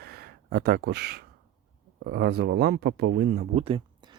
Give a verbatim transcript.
А також газова лампа повинна бути